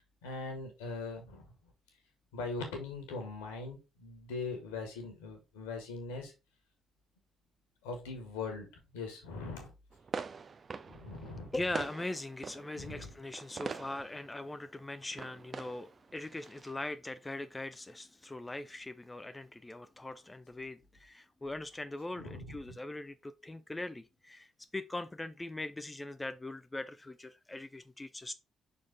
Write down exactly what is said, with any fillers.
And uh, by opening to a mind the vacin- vastness of the world. Yes. Yeah, amazing. It's amazing explanation so far. And I wanted to mention, you know, education is the light that guide, guides us through life, shaping our identity, our thoughts, and the way we understand the world. It gives us ability to think clearly, speak confidently, make decisions that build a better future. Education teaches us